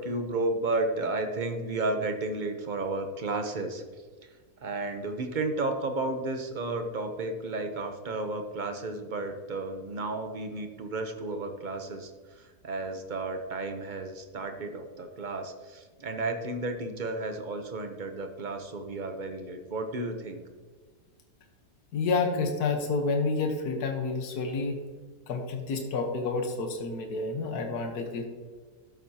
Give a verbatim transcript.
you, bro, but I think we are getting late for our classes. And we can talk about this uh, topic like after our classes, but uh, now we need to rush to our classes as the time has started of the class. And I think the teacher has also entered the class, so we are very late. What do you think? Yeah, Krishna. So when we get free time, we'll slowly complete this topic about social media, you know, advantages